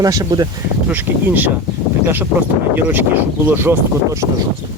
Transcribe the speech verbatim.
Вона ще буде трошки інша, така, що просто на дірочки, щоб було жорстко, точно жорстко.